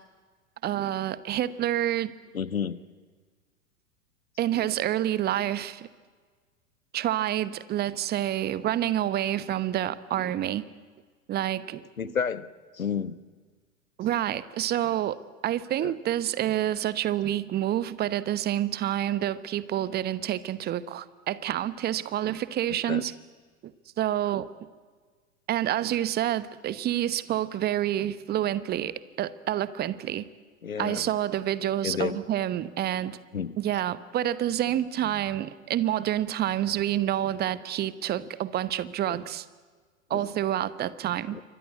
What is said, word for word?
uh, Hitler Mm-hmm. in his early life tried, let's say, running away from the army. Like, He tried. Mm. right. So I think this is such a weak move, but at the same time, the people didn't take into ac- account his Okay. qualifications. So, and as you said, he spoke very fluently, e- eloquently. I Yeah, saw the he videos did. of him, and Mm. yeah, but at the same time, in modern times, we know that he took a bunch of drugs all throughout that time.